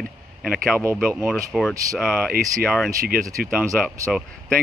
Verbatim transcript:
in a Calvo Built Motorsports uh, A C R, and she gives it two thumbs up. So thanks.